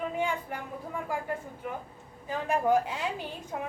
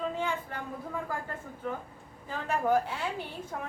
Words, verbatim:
নিয়ে আসলাম মধ্যমার কয়েকটা সূত্র। যেমন দেখো এম ই সমান